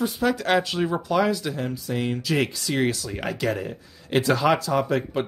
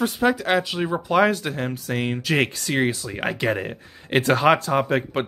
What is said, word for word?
Respect actually replies to him saying, Jake, seriously, I get it. It's a hot topic, but